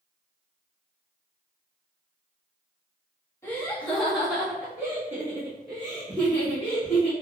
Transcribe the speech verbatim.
(no speech)